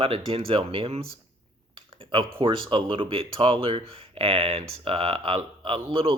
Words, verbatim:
A lot of Denzel Mims, of course, a little bit taller and uh, a, a little